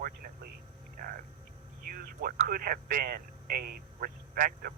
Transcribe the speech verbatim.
unfortunately uh, used what could have been a respectable